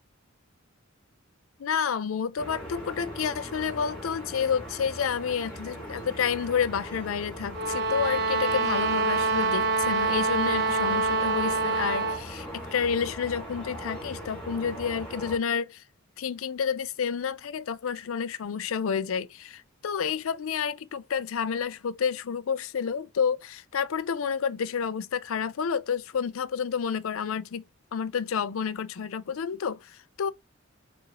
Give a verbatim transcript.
না, মত পার্থক্যটা কি আসলে বলতো, যে হচ্ছে যে আমি এত এত টাইম ধরে বাসার বাইরে থাকছি, তো আর কি এটাকে ভালোভাবে আসলে দেখছে না, এই জন্য আর কি সমস্যাটা হয়েছে। আর একটা রিলেশনে যখন তুই থাকিস, তখন যদি আর কি দুজনের থিঙ্কিংটা যদি সেম না থাকে, তখন আসলে অনেক সমস্যা হয়ে যায়। তো এইসব নিয়ে আর কি টুকটাক ঝামেলা হতে শুরু করছিল। তো তারপরে তো মনে কর দেশের অবস্থা খারাপ হলো, তো সন্ধ্যা পর্যন্ত মনে কর আমার, আমার তো জব মনে কর ছয়টা পর্যন্ত। তো